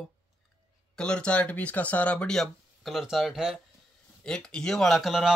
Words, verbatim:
Colour chart भी इसका सारा बढ़िया कलर चार्ट है। एक ये वाला कलर आप